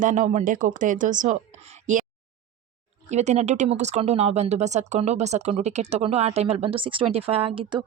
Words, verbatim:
ನಾವು ಮಂಡ್ಯಕ್ಕೆ ಹೋಗ್ತಾಯಿದ್ದು. ಸೊ ಇವತ್ತಿನ ಡ್ಯೂಟಿ ಮುಗಿಸ್ಕೊಂಡು ನಾವು ಬಂದು ಬಸ್ ಹತ್ಕೊಂಡು ಬಸ್ ಹತ್ಕೊಂಡು ಟಿಕೆಟ್ ತೊಗೊಂಡು ಆ ಟೈಮಲ್ಲಿ ಬಂದು ಸಿಕ್ಸ್ ಟ್ವೆಂಟಿ ಫೈವ್ ಆಗಿತ್ತು.